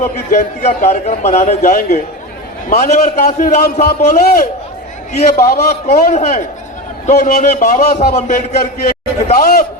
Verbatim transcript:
की जयंती का कार्यक्रम मनाने जाएंगे। मान्यवर काशीराम साहब बोले कि ये बाबा कौन है, तो उन्होंने बाबा साहब अम्बेडकर की एक किताब